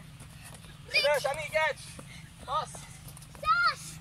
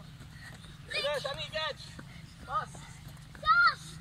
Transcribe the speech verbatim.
Sami, catch! Pass!